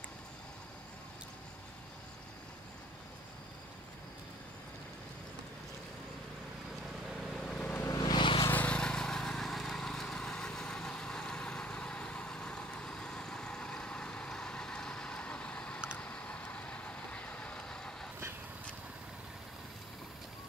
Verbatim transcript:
(no speech)